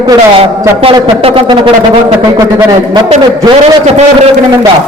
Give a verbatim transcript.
ಕೂಡ ಚಪ್ಪಾಳೆ ಕಟ್ಟಕ್ಕಂತನೂ ಕೂಡ ಭಗವಂತ ಕೈ ಕೊಟ್ಟಿದ್ದಾನೆ. ಮತ್ತೊಮ್ಮೆ ಜೋರಾದ ಚಪ್ಪಾಳೆ ಬರಬೇಕು ನಿಮ್ಮಿಂದ.